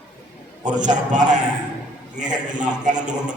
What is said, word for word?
ஒரு சிறப்பான நிகழ்வில் நாம் கலந்து கொண்டு